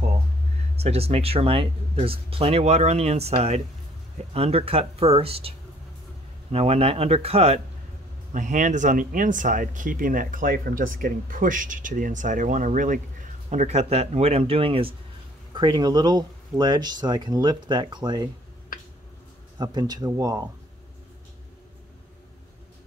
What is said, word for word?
pull. So I just make sure my there's plenty of water on the inside. I undercut first. Now when I undercut, my hand is on the inside, keeping that clay from just getting pushed to the inside. I want to really undercut that, and what I'm doing is creating a little ledge so I can lift that clay up into the wall.